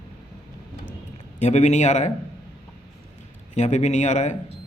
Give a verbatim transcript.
यहाँ पे भी नहीं आ रहा है, यहाँ पे भी नहीं आ रहा है,